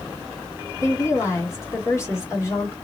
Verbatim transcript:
They realized the verses of Jean